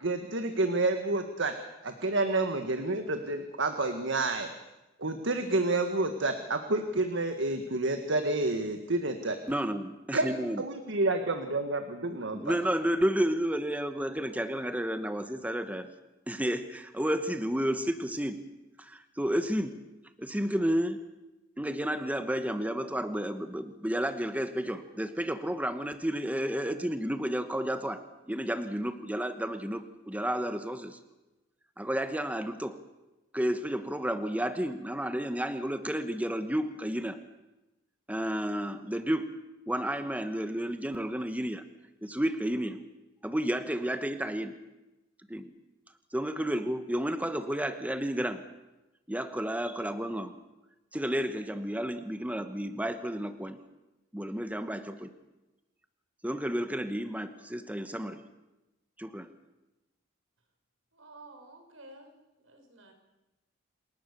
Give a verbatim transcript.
ke tiri ke me bu tat akena na ma jermi to tin kwa ko nyaai ku tiri ke me bu tat akwe ke me e kule tat e tine tat No, no, no. awi bi ra jam don ya buduk no No, tat no, do do do do do gonna check gonna na was sister that. I will see we will stick to sin. So a sin a sin can nga jena du ja ba jam ja ba twar ba ja la gel ka special the special program gonna tin e tin junub ko ja ko ja twar yene jam junub ku jala dama junub ku jala other resources ako ja tiang a du to ke special program ko ya ting na na de nyani ko le credit Gerald Duke ka yina uh the Duke one eye man the the general gonna yini ya the sweet ka yini abu ya te ya te ita yin ting so nga ko le ko yo ngene ko ga fo ya ya li gran ya ko la ko la gongo ci ka ler ke jam bi yalla bi kina bi vice president la koñ bola mel jam bay chokko so nga wel kana di my sister in summary shukran Oh, okay. That's nice.